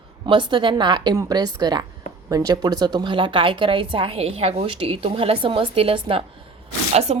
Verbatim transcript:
मस्त त्यांना इम्प्रेस करा. म्हणजे पुढचं तुम्हाला काय करायचं आहे ह्या गोष्टी तुम्हाला समजतीलच ना. असं